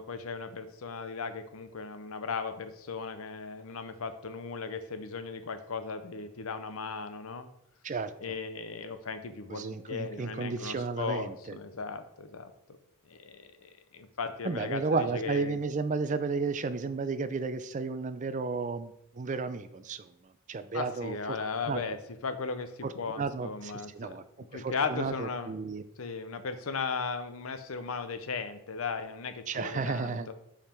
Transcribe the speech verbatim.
poi c'hai una persona di là che comunque è una una brava persona, che non ha mai fatto nulla, che se hai bisogno di qualcosa ti ti dà una mano, no, Certo. e lo fai anche più Così inco volentieri, non è neanche uno sforzo. incondizionatamente. Esatto, esatto. E infatti la mia Vabbè, vedo ragazza guarda dice sai mi che mi sembra di sapere che cioè mi sembra di capire che sei un vero un vero amico insomma. Cioè ma sì, beato ma vabbè, fortunato si fa quello che si può fortunato sì, insomma, sì, no, ma cioè comunque più che altro sono fortunato una di sì, una persona un essere umano decente dai, non è che ci vuole Cioè tanto.